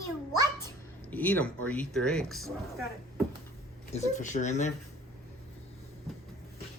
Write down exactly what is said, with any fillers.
You what? You eat them or you eat their eggs. Got it. Is it for sure in there?